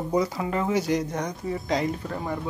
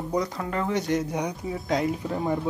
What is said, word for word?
सबले ठंडा हुए जे जहाँ टाइल पूरा मार्बल